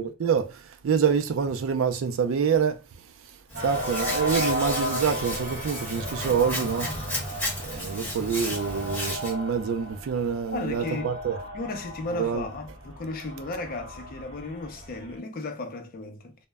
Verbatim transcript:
Io, io ho già visto quando sono rimasto senza bere, esatto, io mi immagino già che a un certo punto finisco i soldi, no? E dopo lì sono in mezzo fino all'altra parte. Io una settimana fa ho conosciuto una ragazza che lavora in un ostello e lei cosa fa praticamente?